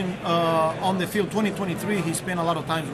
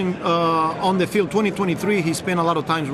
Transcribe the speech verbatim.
Uh, on the field, twenty twenty-three, he spent a lot of times